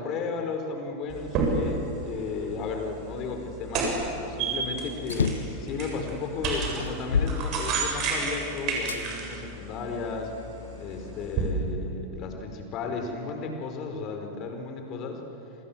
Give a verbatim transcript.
prueba, luego está muy bueno, eh, a ver, no digo que esté mal, simplemente que sí me pasó un poco de, como también es una posición más abierto, las secundarias, este, las principales, y un montón de cosas, o sea, literal un montón de cosas,